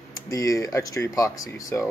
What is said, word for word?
the extra epoxy. So